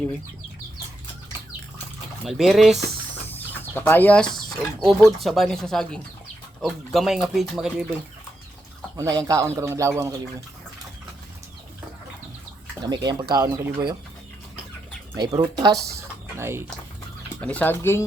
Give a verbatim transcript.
Malberes, kapayas, ug ubod sa bani sa saging. Og gamay nga page mga kadiboy. Una yang kaon karong adlaw mga kadiboy. Dami kayang pagkaon mga kadiboy. Oh. May prutas, may manisaging,